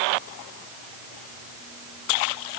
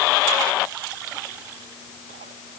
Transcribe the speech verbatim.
(no speech)